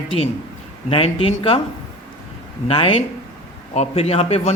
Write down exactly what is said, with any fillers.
nineteen, nineteen का nine और फिर यहाँ पे वन